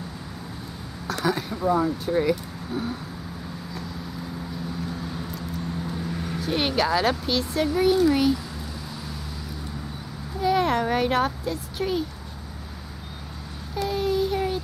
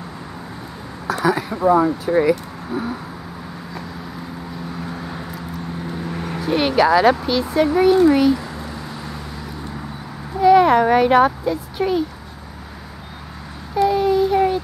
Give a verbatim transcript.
Wrong tree. She got a piece of greenery. Yeah, right off this tree.